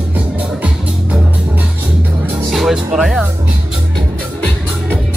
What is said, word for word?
Si Wes por allá.